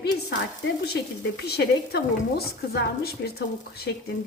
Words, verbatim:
Bir saatte bu şekilde pişerek tavuğumuz kızarmış bir tavuk şeklinde